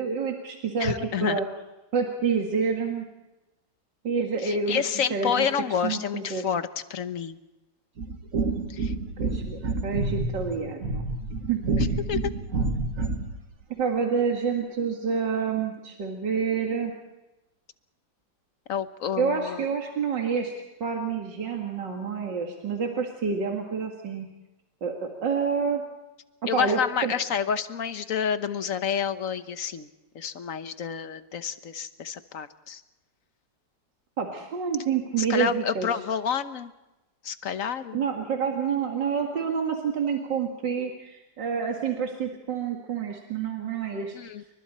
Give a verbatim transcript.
Eu hei de pesquisar aqui para, para te dizer. Esse em pó eu não gosto, é muito forte para mim. Queijo italiano. Acaba da gente usar. Deixa eu ver. É o, o... Eu, acho, eu acho que não é este. Parmigiano, não, não é este. Mas é parecido, é uma coisa assim. Uh, uh, uh... Eu Opa, gosto eu... mais, gastar, eu gosto mais da, da mussarela e assim. Eu sou mais de, desse, desse, dessa parte. Pá, falamos em comida. Se calhar o provolone, se calhar. Não, por acaso não, não, ele tem o nome assim também com P, uh, assim parecido com, com este, mas não, não é este. Hum.